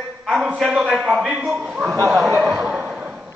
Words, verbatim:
annunziándote el pan bimbo.